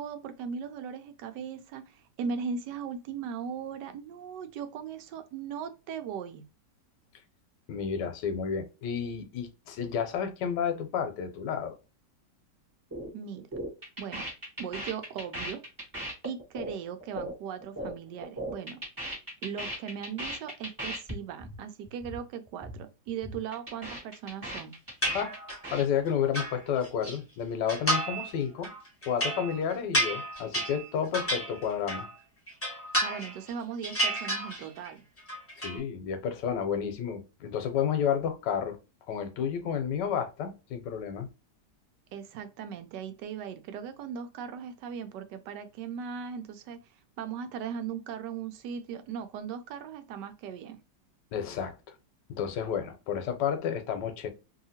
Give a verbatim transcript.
porque a mí los dolores de cabeza, emergencias a última hora, no, yo con eso no te voy. Mira, sí, muy bien. Y, y si- ya sabes quién va de tu parte, de tu lado. Mira, bueno, voy yo, obvio, y creo que van cuatro familiares. Bueno, los que me han dicho es que sí van, así que creo que cuatro. ¿Y de tu lado cuántas personas son? Ah, parecía que nos hubiéramos puesto de acuerdo. De mi lado también somos cinco, cuatro familiares y yo. Así que todo perfecto, cuadramos. Ah, bueno, entonces vamos diez personas en total. Sí, diez personas, buenísimo. Entonces podemos llevar dos carros. Con el tuyo y con el mío basta, sin problema. Exactamente, ahí te iba a ir. Creo que con dos carros está bien, porque ¿para qué más? Entonces vamos a estar dejando un carro en un sitio. No, con dos carros está más que bien. Exacto. Entonces, bueno, por esa parte estamos che.